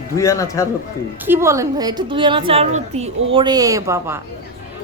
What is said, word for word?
দুই আনা চার রুটি। কি বলেন ভাই, এটা দুই আনা চার রুটি? ওরে বাবা,